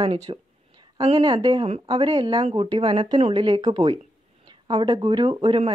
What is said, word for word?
തീരുമാനിച്ചു. അങ്ങനെ അദ്ദേഹം അവരെ എല്ലാം കൂട്ടി വനത്തിനുള്ളിലേക്ക് പോയി. അവിടെ ഗുരു ഒരു